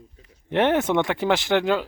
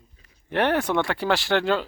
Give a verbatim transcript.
Jest, ona taki ma średnio